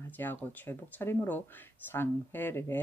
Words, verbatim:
맞이하고 최복 차림으로 상회를